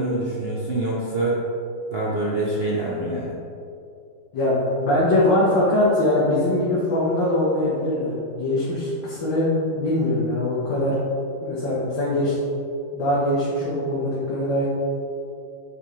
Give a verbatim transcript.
mı düşünüyorsun yoksa daha böyle şeyler mi yani? Ya bence var fakat yani bizim gibi formda da olmayabilirdi. Gelişmiş kısmını bilmiyorum yani o kadar mesela sen geliş, daha gelişmiş olup olmadıklarına dair